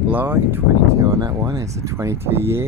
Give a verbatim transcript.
Line twenty-two on that one, it's a twenty-two year.